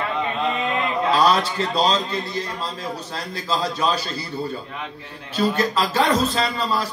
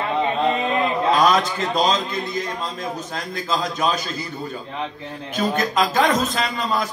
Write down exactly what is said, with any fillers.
आज के दौर के लिए इमाम हुसैन ने कहा जा शहीद हो जा, क्योंकि अगर हुसैन नमाज